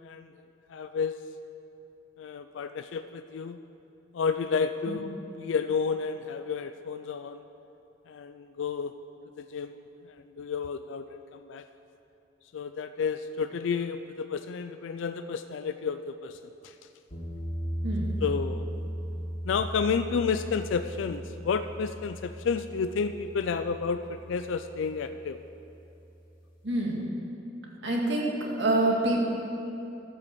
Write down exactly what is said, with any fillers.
and have his uh, partnership with you, or you like to be alone and have your headphones on and go to the gym and do your workout and come back. So that is totally up to the person and depends on the personality of the person. So now coming to misconceptions, what misconceptions do you think people have about fitness or staying active? Hmm. I think uh, people